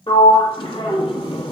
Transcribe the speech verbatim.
Door change.